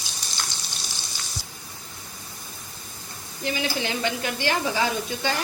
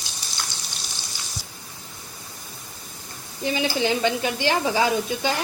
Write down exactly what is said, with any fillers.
ये मैंने फ्लेम बंद कर दिया, बघार हो चुका है।